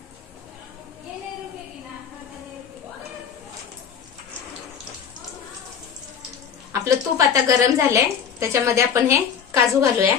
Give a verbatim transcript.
ये नहीं रुकेगी ना, नहीं रुकेगी। आपलं तूप आता गरम झालंय, त्याच्यामध्ये आपण हे काजू घालूया।